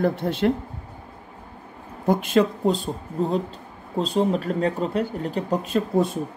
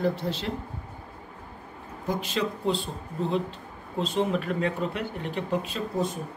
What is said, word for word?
मतलब થશે ભક્ષક કોષો, બૃહદ કોષો મતલબ મેક્રોફેજ એટલે કે ભક્ષક કોષો।